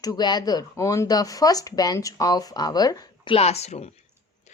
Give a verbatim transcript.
together on the first bench of our classroom.